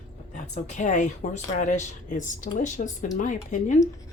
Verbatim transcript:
But that's okay. Horseradish is delicious in my opinion.